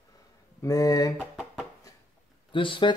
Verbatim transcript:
Mais de ce fait,